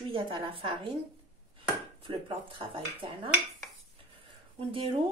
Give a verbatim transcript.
cuillère à la farine, le plan de travail qu'elle a. Und die